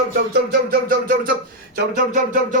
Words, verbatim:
Çabuk çabuk çabuk çabuk çabuk çabuk çabuk çabuk çabuk çabuk çabuk